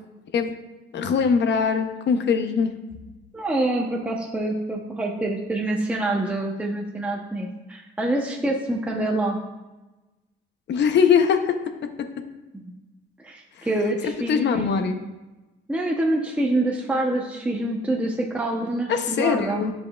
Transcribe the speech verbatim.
É relembrar com carinho. Não, por acaso foi, foi porreiro teres, teres mencionado, teres mencionado nisso. Às vezes esqueço-me que andei lá, que eu Sempre tens má desfiz-me. memória. Não, eu também desfiz-me das fardas, desfiz-me de tudo. Eu sei que há A alunas que guardam. sério?